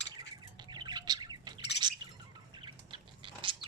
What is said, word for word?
(no speech)